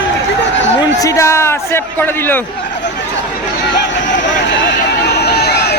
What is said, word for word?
মুন্সিদা save করে দিল।